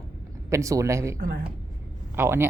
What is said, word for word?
เป็นศูนย์เลยพี่อันไหนครับเอาอันเนี้ย